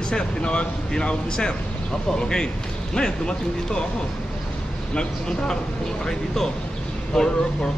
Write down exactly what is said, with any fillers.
Sir, tinawag, tinawag ni Sir. Opo. Okay. Ngayon, dumating dito ako. Nagpunta, pumunta kayo dito. For, for